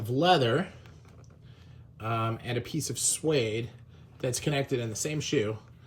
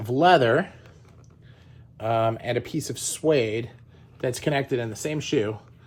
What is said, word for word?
of leather um, and a piece of suede that's connected in the same shoe